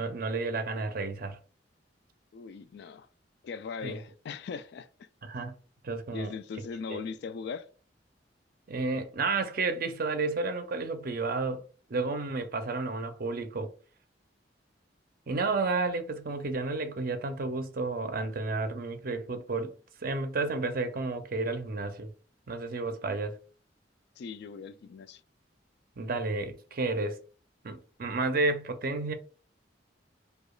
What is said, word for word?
No, no le dio la gana de revisar. Uy, no, qué rabia. Sí, ajá. Entonces ¿Y desde como, entonces no X D. volviste a jugar? Eh, no, es que listo, dale, eso era en un colegio privado. Luego me pasaron a uno público. Y no, dale, pues como que ya no le cogía tanto gusto a entrenar micro y fútbol. Entonces empecé como que ir al gimnasio. No sé si vos vayas. Sí, yo voy al gimnasio. Dale, ¿qué eres? M- ¿Más de potencia?